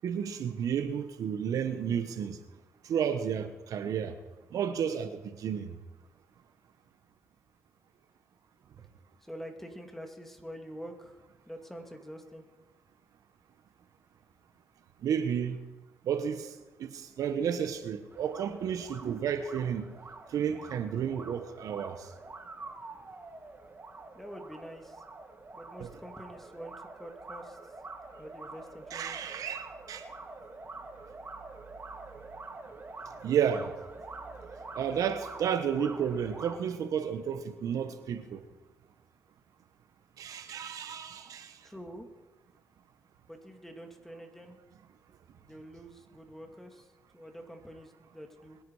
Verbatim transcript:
People should be able to learn new things throughout their career, not just at the beginning. So, like taking classes while you work, that sounds exhausting. Maybe, but it's it's might be necessary. Or companies should provide training training time during work hours. That would be nice. But most companies want to cut costs, not invest in training. Yeah, uh, that's that's the real problem. Companies focus on profit, not people. True, but if they don't train again, they will lose good workers to other companies that do.